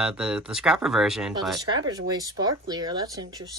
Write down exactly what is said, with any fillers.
uh, the the scrapper version. Oh, but the scrapper's way sparklier. That's interesting.